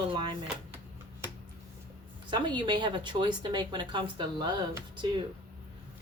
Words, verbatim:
alignment. Some of you may have a choice to make when it comes to love too.